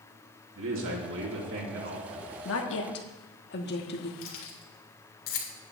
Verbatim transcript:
It is, I believe, a thing that all... Not yet, objected Louise.